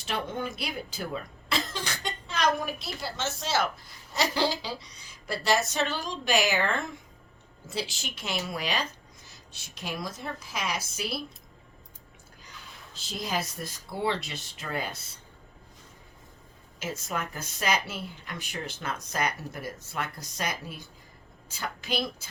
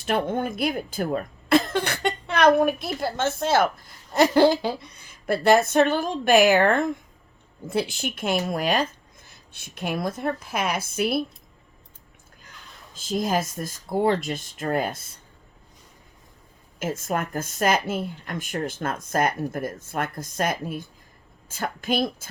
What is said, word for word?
don't want to give it to her. I want to keep it myself. But that's her little bear that she came with. She came with her Passy. She has this gorgeous dress. It's like a satiny, I'm sure it's not satin, but it's like a satiny pink